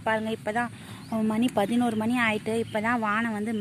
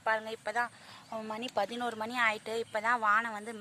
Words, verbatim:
பாருங்கள் இப்போ தான் மணி பதினோரு மணி ஆகிட்டு இப்போ தான் வானம் வந்து